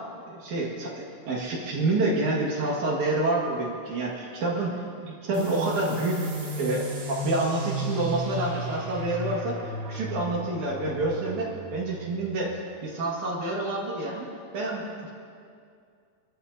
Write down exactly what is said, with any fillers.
şey, yani filmin de genelde bir sanatsal değeri vardır benim için. Yani kitabın, kitabın o kadar büyük e, bir anlatı içinde olmasına rağmen sanatsal değeri varsa, küçük anlatıyla ve görselle bence filmin de bir sanatsal değeri vardır yani. Ben